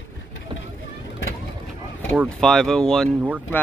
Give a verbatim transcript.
Ford five oh one North Mount.